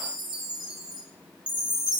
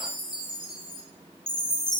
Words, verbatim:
(no speech)